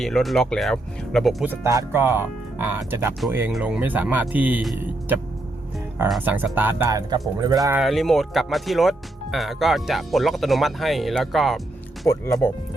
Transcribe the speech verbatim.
รถล็อกแล้วระบบพุชสตาร์ทก็จะดับตัวเองลงไม่สามารถที่จะสั่งสตาร์ทได้นะครับผมเวลารีโมทกลับมาที่รถก็จะปลดล็อกอัตโนมัติให้แล้วก็ปลดระบบ